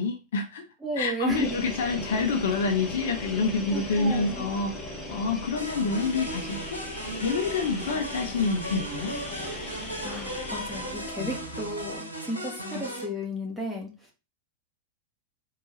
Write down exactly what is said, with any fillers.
네. '거기 그렇게 잘 잘도 돌아다니지?' 약간 이런 기분이 맞아요. 들면서 어 그러면 여행을 가실 때 계획은 누가 짜시는 편인가요? 아 맞아요. 이 계획도 진짜 스트레스 요인인데